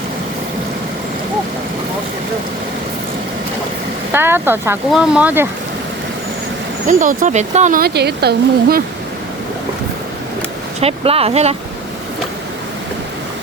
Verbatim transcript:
大家到茶馆买的，印度差别多呢，这个豆腐哈，切不辣，切了。